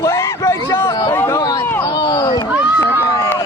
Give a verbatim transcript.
Wayne, great job. There you go.